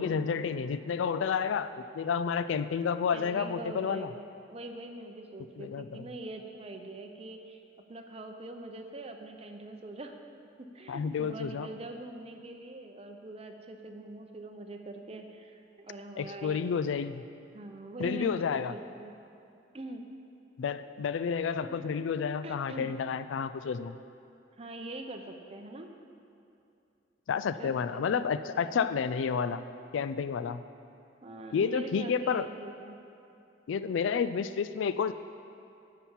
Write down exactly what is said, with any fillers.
की झंझट ही नहीं, जितने का होटल आएगा उतने का हमारा कैंपिंग का वो आ जाएगा कैंपिंग का हो पोर्टेबल वाला। जाएगा। वही वही मैं भी सोच रही उतने थी का कि ना ये अच्छा आइडिया है कि अपना खाओ पियो मजे से अपने टेंट में सो जाओ। टाइम टेबल सुबह सो जाओ। निकल जाओ घूमने के लिए और पूरा अच्छे से घूमो फिरो मजे करके। और हमारा एक, एक्सप्लोरिंग भी हो जाएगी। हाँ वही थ्रिल भी मैं हो भी सोच जाएगा। रही थी। डर डर भी रहेगा सबको, थ्रिल भी हो जाएगा, कहाँ टेंट लगाए कहाँ कुछ हो जाए। हाँ यही कर सकते हैं है ना। जा सकते हैं चलो। हमारा, मतलब अच्छा अच्छा प्लान है ये वाला, कैंपिंग वाला। हाँ ये तो ये ठीक है, ज्यादा ही पर सही है। ये तो मेरा एक विश लिस्ट में एक और